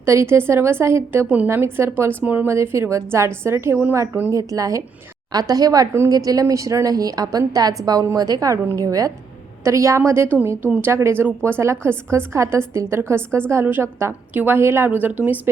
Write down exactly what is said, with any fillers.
तर इथे सर्व साहित्य पुन्हा मिक्सर पल्स मोडमध्ये फिरवत जाडसर ठेवून वाटून घेतलं आहे। आता हे वाटून घेतलेलं मिश्रणही आपण त्याच बाउलमध्ये काढून घेऊयात। तर यामध्ये तुम्ही तुमच्याकडे जर उपवासाला खसखस खात असतील तर खसखस घालू शकता, किंवा हे लाडू जर तुम्ही